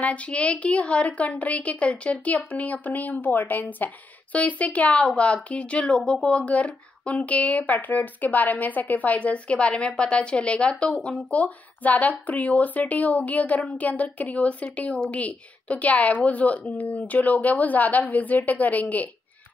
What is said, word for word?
चाहिए कि हर कंट्री के कल्चर की अपनी अपनी इम्पोर्टेंस है। सो so, इससे क्या होगा कि जो लोगों को अगर उनके पैट्रियट्स के बारे में, सेक्रीफाइसेस के बारे में पता चलेगा तो उनको ज़्यादा क्यूरियोसिटी होगी। अगर उनके अंदर क्यूरियोसिटी होगी तो क्या है, वो जो जो लोग हैं वो ज़्यादा विजिट करेंगे